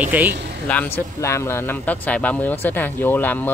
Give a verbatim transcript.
Ký làm xích lam là năm tấc xài ba mươi mét xích ha, vô làm